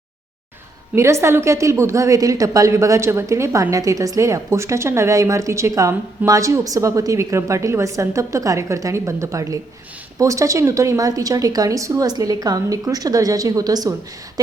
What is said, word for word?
मिरज तालुक्यातील बुधगाव येथील टपाल विभागाच्या वतीने बांधण्यात येत असलेल्या पोस्टाच्या नव्या इमारतीचे काम माजी उपसभापती विक्रम पाटील व संतप्त कार्यकर्त्यांनी बंद पाडले। पोस्टाचे नूतन इमारतीच्या ठिकाणी सुरू असलेले काम निकृष्ट दर्जाचे होत असून